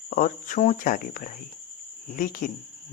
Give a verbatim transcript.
और चोंच आगे बढ़ाई, लेकिन